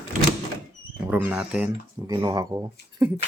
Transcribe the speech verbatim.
room natin, kinuha ko.